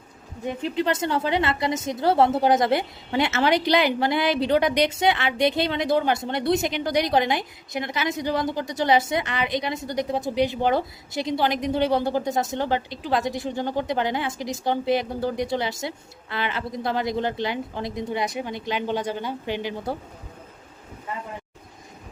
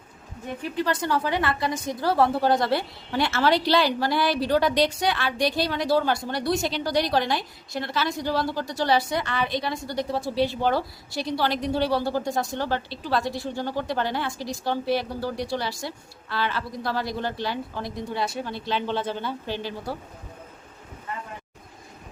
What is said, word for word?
যে fifty percent অফারে নাক কানের ছিদ্র বন্ধ করা যাবে। মানে আমার এই ক্লায়েন্ট মানে ভিডিওটা দেখছে আর দেখেই মানে দৌড় মারছে, মানে দুই সেকেন্ডও দেরি করে নাই, সে কানের ছিদ্র বন্ধ করতে চলে আসছে। আর এই কানের ছিদ্র দেখতে পাচ্ছ বেশ বড়, সে কিন্তু অনেকদিন ধরেই বন্ধ করতে চাচ্ছিল, বাট একটু বাজেট ইস্যুর জন্য করতে পারে না। আজকে ডিসকাউন্ট পেয়ে একদম দৌড় দিয়ে চলে আসছে। আর আপু কিন্তু আমার রেগুলার ক্লায়েন্ট, অনেকদিন ধরে আসে, মানে ক্লায়েন্ট বলা যাবে না, ফ্রেন্ডের মতো।